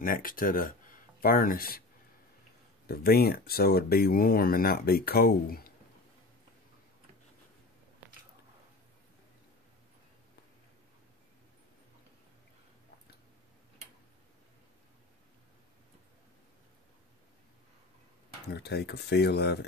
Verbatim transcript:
next to the furnace, the vent, so it'd be warm and not be cold. I'll take a feel of it.